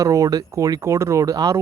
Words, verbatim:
road, Kozhikode road, ആ